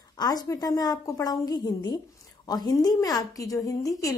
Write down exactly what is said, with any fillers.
आज बेटा मैं आपको पढ़ाऊंगी हिंदी, और हिंदी में आपकी जो हिंदी की